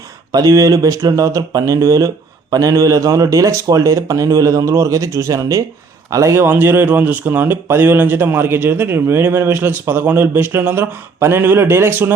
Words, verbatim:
పదివేలు బెస్ట్లో ఉండే మాత్రం పన్నెండు వేలు పన్నెండు వేల ఐదు వందలు డీలక్స్ క్వాలిటీ అయితే పన్నెండు వేల ఐదు వందల వరకు అయితే చూశానండి. అలాగే వన్ జీరో ఎయిట్ వన్ చూసుకుందామండి, పదివేల నుంచి అయితే మార్కెట్ జరిగితే మీడియం బెస్ట్లో వచ్చి పదకొండు వేలు బెస్ట్లో ఉండే మాత్రం పన్నెండు వేలు డీలక్స్ ఉన్న